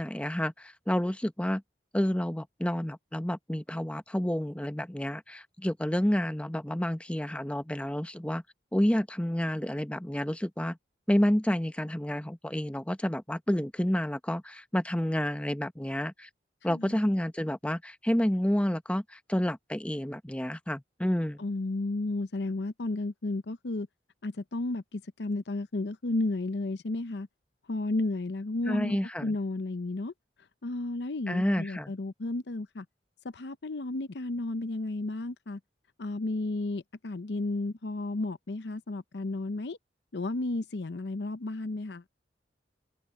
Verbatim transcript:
ไหนอะค่ะ เรารู้สึกว่า เออ เราแบบนอนแบบ แล้วแบบมีภาวะพะวง อะไรแบบเนี้ย เกี่ยวกับเรื่องงานเนาะ แบบว่าบางทีอะค่ะ นอนไปแล้วเรารู้สึกว่า อุ๊ย อยากทำงาน หรืออะไรแบบเนี้ย รู้สึกว่าไม่มั่นใจในการทำงานของตัวเอง เราก็จะแบบว่าตื่นขึ้นมา แล้วก็มาทำงาน อะไรแบบเนี้ย เรอาืก็จะทำงานจนแบบว่าให้มันง่วง แล้วก็จนหลับไปเอง แบบเนี้ยค่ะ อืม อ๋อ แสดงว่าตอนกลางคืน ก็คืออาจจะต้องแบบกิจกรรมในตอนกลางคืน ก็คือเหนื่อยเลยใช่ไหมคะ? พอเหนื่อยแล้วก็ใชง่วง เราก็คค่ือะ นอน อะไรอย่างงี้เนาะ เออ แล้วอย่างอา งี้ค่ะ อยคาก่จะะ รู้เพิ่มเติมค่ะ สภาพแวดล้อมในการนอนเป็นยังไงบ้างคะ? อ่า มีอากาศเย็นพอเหมาะไหมคะ สำหรับการนอนไหม? หรือว่ามีเสียงอะไรรอบบ้านไหมคะ?